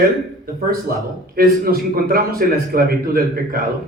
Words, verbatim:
The first level es nos encontramos en la esclavitud del pecado.